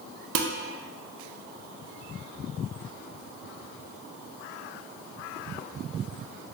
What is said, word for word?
(no speech)